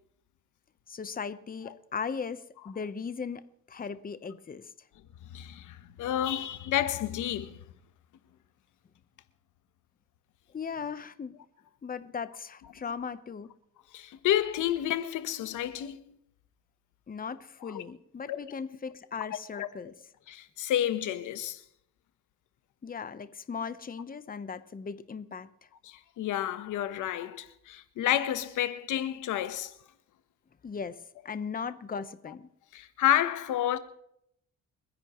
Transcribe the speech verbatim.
Society is the reason therapy exists. Uh, that's deep. Yeah, but that's trauma too. Do you think we can fix society? Not fully, but we can fix our circles. Same changes. Yeah, like small changes, and that's a big impact. Yeah, you're right. Like respecting choice. Yes, and not gossiping. Hard fought